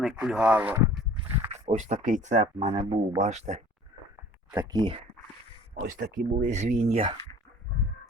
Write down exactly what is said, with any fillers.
Не кульгало. Ось такий цеп в мене був, бачите. Такі, ось такі були звін'я.